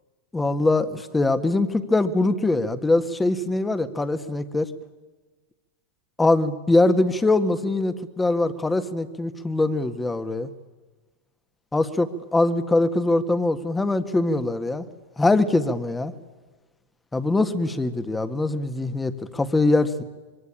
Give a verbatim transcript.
Valla işte ya bizim Türkler kurutuyor ya. Biraz şey sineği var ya, kara sinekler. Abi bir yerde bir şey olmasın, yine Türkler var. Kara sinek gibi çullanıyoruz ya oraya. Az çok az bir karı kız ortamı olsun hemen çömüyorlar ya. Herkes ama ya. Ya bu nasıl bir şeydir ya? Bu nasıl bir zihniyettir? Kafayı yersin.